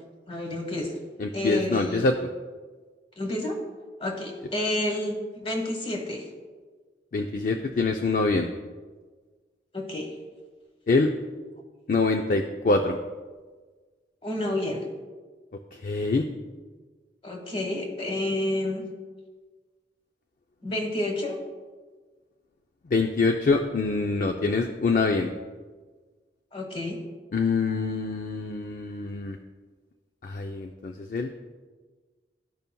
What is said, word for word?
A ver, empiezo. Empieza, no, El, empieza tú. ¿Empiezo? Ok. Sí. El veintisiete. veintisiete tienes uno bien. Ok. El noventa y cuatro. Uno bien. Ok. Ok. em, veintiocho. veintiocho, no, tienes una bien. Ok. Mm, ay, entonces el